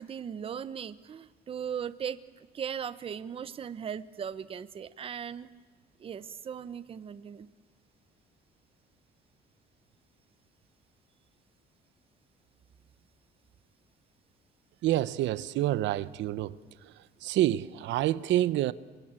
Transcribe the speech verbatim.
the learning to take care of your emotional health, uh, we can say. And yes, so you can continue. Yes, yes, you are right, you know. See, I think. Uh,